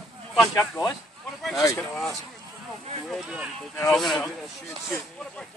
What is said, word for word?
Bunch up, guys. No, I'm going to shoot, shoot.